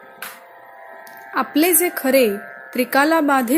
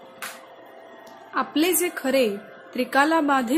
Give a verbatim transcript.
आपले जे खरे त्रिकाला बाधे